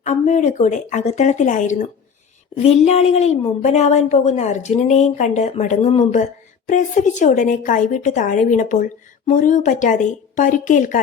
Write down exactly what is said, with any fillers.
അമ്മയുടെ കൂടെ അകത്തളത്തിലായിരുന്നു. വില്ലാളികളിൽ മുമ്പനാവാൻ പോകുന്ന അർജുനനെയും കണ്ട് മടങ്ങും മുമ്പ് പ്രസവിച്ച ഉടനെ കൈവിട്ടു താഴെ വീണപ്പോൾ മുറിവ് പറ്റാതെ പരുക്കേൽക്കാതെ